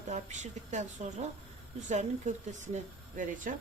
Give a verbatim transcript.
daha pişirdikten sonra üzerinin köftesini vereceğim.